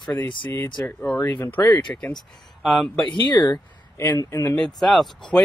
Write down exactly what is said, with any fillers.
for these seeds, or, or even prairie chickens. Um, but here in, in the Mid-South, quail